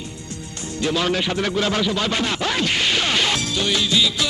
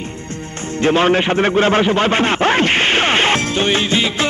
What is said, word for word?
যে মরণের সাথে ঘুরে বেড়া সে ভয় পায় না।